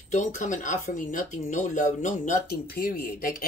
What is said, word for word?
Don't come and offer me nothing, no love, no nothing, period. Like,